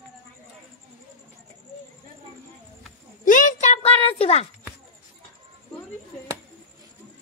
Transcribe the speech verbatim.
Please stop करो शिवा।